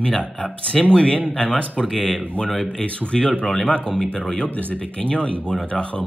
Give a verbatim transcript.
Mira, sé muy bien, además, porque bueno, he, he sufrido el problema con mi perro Job desde pequeño y bueno, he trabajado